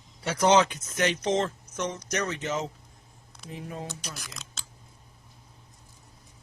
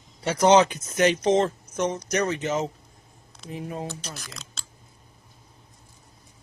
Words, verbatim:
That's all I could say for. So there we go. I mean, no, not again.